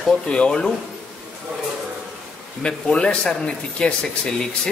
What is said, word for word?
του αιώλου με πολλές αρνητικές εξελίξεις.